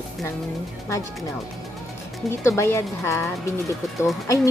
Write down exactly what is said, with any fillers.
ng Magic Melt. Hindi to bayad ha, binili ko to. Ay,